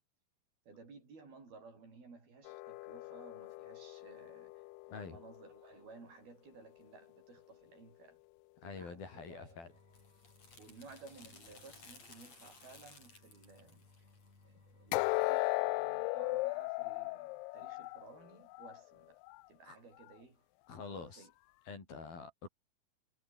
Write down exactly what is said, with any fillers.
فده بيديها منظر رغم ان هي ما فيهاش تكلفة وما فيهاش آه، آه، ايوه مناظر والوان وحاجات كده، لكن لا بتخطف العين فعلا. ايوه دي حقيقة فعلا. والنوع ده من الرسم ممكن ينفع فعلا في ال- آه، اقرا بقى في التاريخ الفرعوني وارسم بقى، تبقى حاجة كده ايه خلاص، احترافية. انت